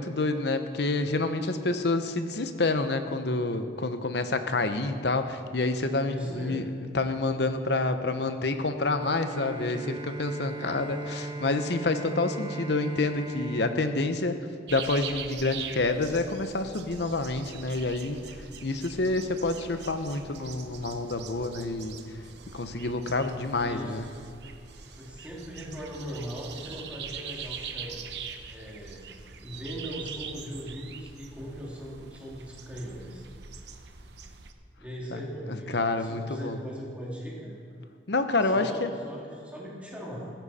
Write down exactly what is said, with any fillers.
Muito doido, né? Porque geralmente as pessoas se desesperam, né? Quando, quando começa a cair e tal. E aí você tá me, me- tá me mandando pra, pra manter e comprar mais, sabe? Aí você fica pensando, cara. Mas assim, faz total sentido. Eu entendo que a tendência depois de, de grandes quedas é começar a subir novamente, né? E aí, isso você, você pode surfar muito no- numa onda boa, né? E, e conseguir lucrar demais, né? Sempre retorna ao normal, isso é uma prática legal que é, venda os poucos juros e compre os som dos caídos. E é isso aí. Cara, muito bom. Mais alguma dica? Não, cara, eu acho que é. Só, só me chamar.